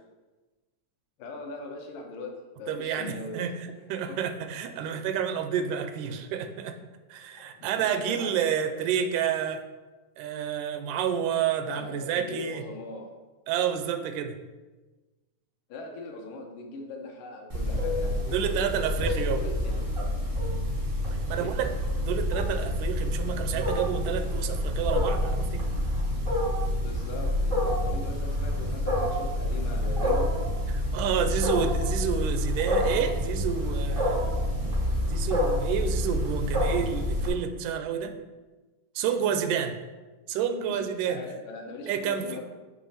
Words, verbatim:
اه لا ما بقاش يلعب دلوقتي بقى طب يعني بيشتغل دلوقتي. انا محتاج اعمل ابديت بقى كتير. انا جيل آه، تريكا، آه، معوض، عمرو جيل زكي. العظماء. اه بالظبط كده. لا جيل العظماء، الجيل ده اللي حقق كل حاجه دول الثلاثه الافريقي يابا. وكسب. ما انا بقول لك دول الثلاثه الافريقي، مش هم كانوا ساعتها جابوا ثلاث كؤوس افريقيا ورا بعض على ما افتكر. بالظبط بالظبط. انت مثلا سمعت مثلا ماتشات قديمه لزيزو. اه زيزو زيزو زيدان ايه زيزو آه، زيزو ايه وزيزو جون كان ايه الفيلم اللي اتشهر قوي ده؟ سونج وزيدان. سونج وزيدان. لا انا ماليش في ايه كان الكوره دي في بقى.